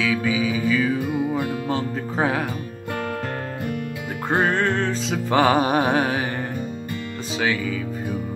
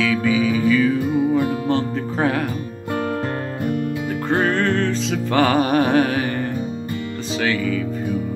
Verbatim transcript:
Maybe you weren't among the crowd that crucified the Savior.